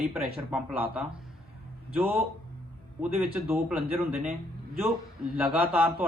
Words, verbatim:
pressure pump ਲਾਤਾ ਜੋ ਉਹਦੇ ਵਿੱਚ ਦੋ ਪਲੰਜਰ ਹੁੰਦੇ ਨੇ ਜੋ ਲਗਾਤਾਰ